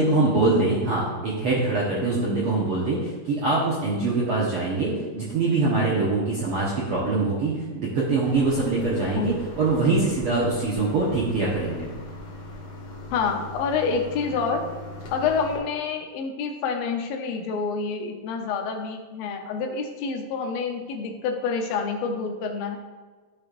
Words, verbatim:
को हम बोल दें, हाँ एक हेड खड़ा कर दें, उस बंदे को हम बोल दें कि आप उस एनजीओ के पास जाएंगे, जितनी भी हमारे लोगों की समाज की प्रॉब्लम होगी, दिक्कतें होंगी, वो सब लेकर जाएंगे और वहीं से सीधा उस चीज़ों को ठीक किया करेंगे। हाँ, और एक चीज़ और, अगर हमने इनकी फाइनेंशियली जो ये इतना ज़्यादा वीक हैं, अगर इस चीज़ को हमने इनकी दिक्कत परेशानी को दूर करना है